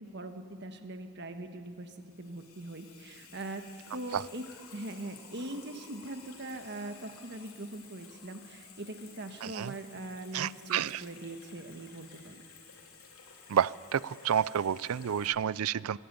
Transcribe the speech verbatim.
পরবর্তীতে আসলে আমি প্রাইভেট ইউনিভার্সিটিতে ভর্তি হই। আ তো আচ্ছা। এই হ্যাঁ, হ্যাঁ, এই যে সিদ্ধান্তটা আ তখন আমি গ্রহণ করেছিলাম, এটা কিন্তু হু, আসলেও হু। আমার আ লাইফ চেঞ্জ করে দিয়েছে আমি বলতে পারি। বাহ! এটা খুব চমৎকার বলছেন যে ওই সময় যে সিদ্ধান্ত